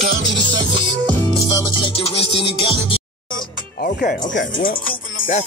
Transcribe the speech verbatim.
Come to the surface. If I'ma take the risk, then it gotta be. Okay, okay, well, that's